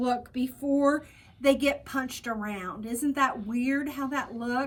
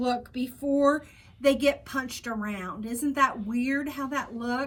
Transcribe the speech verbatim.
look before they get punched around. Isn't that weird how that looks?